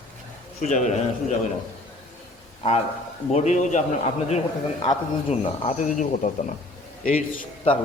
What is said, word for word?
সোজা করে, হ্যাঁ সোজা করে। আর বডি ওই যে আপনার আপনার জোর করতে আতে জোর না, আতে জোর করতে হতো না, এই